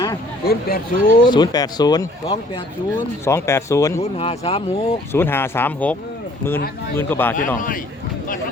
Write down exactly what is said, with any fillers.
ศูนย์แปดศูนย์ศูนย์แปดศูนย์สองแปดศูนย์สองแปดศูนย์ศูนย์ห้าสามหกศูนย์ห้าสามหกหมื่นหมื่นกว่าบาทพี่น้อง